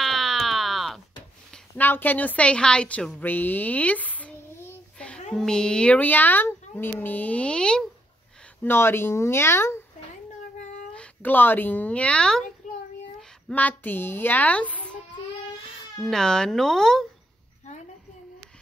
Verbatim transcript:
Now can you say hi to Reese, Miriam, Mimi, Norinha, Glorinha, Matias, Nano,